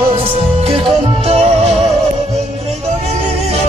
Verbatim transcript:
que cantaba el rey David.